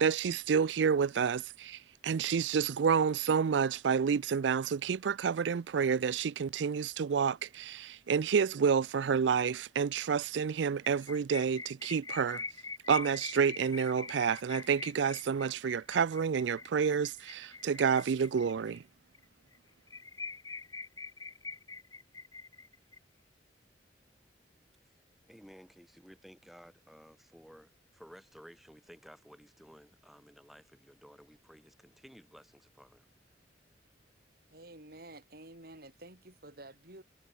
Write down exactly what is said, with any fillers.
that she's still here with us. And she's just grown so much by leaps and bounds. So keep her covered in prayer that she continues to walk in his will for her life and trust in him every day to keep her on that straight and narrow path. And I thank you guys so much for your covering and your prayers. To God be the glory. Amen, Casey. We thank God uh, for for restoration. We thank God for what he's doing um, in the life of your daughter. We pray his continued blessings upon her. Amen. Amen. And thank you for that beautiful